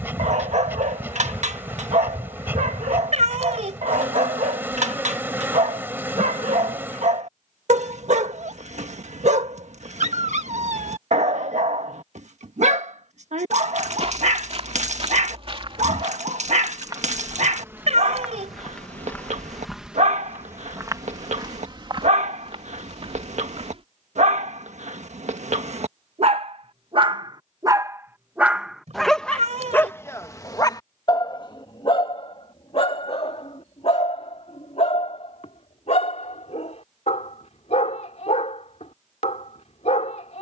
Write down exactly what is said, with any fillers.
(no speech)